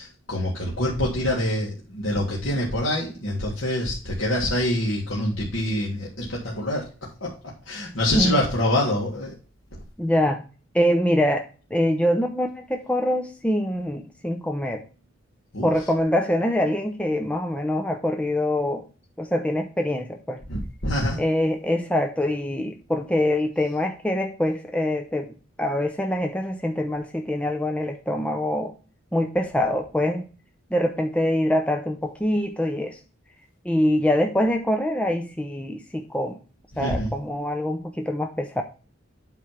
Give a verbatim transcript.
como que el cuerpo tira de, de lo que tiene por ahí y entonces te quedas ahí con un tipín espectacular. No sé si lo has probado. Ya, eh, mira, eh, yo normalmente corro sin, sin comer, por Uf. recomendaciones de alguien que más o menos ha corrido, o sea, tiene experiencia, pues. Ajá. Eh, exacto, y porque el tema es que después eh, te- a veces la gente se siente mal si tiene algo en el estómago muy pesado, pues de repente hidratarte un poquito y eso. Y ya después de correr, ahí sí, sí como, o sea, Ujú. como algo un poquito más pesado.